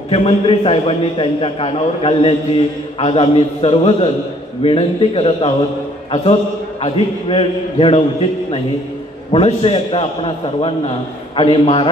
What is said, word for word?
मुख्यमंत्री साहेबांनी त्यांच्या कानावर घालण्याची आज आम्ही सर्वजण विनंती करत आहोत। असंच अधिक वेळ घेणं उचित नाही। पुनश्च एकदा आपणा सर्वांना आणि महाराष्ट्र